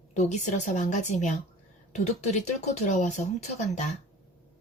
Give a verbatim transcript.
녹이 슬어서 망가지며 도둑들이 뚫고 들어와서 훔쳐간다.